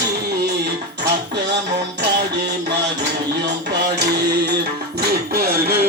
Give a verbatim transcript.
அக்கமும் பாடி மகிழும் பாடி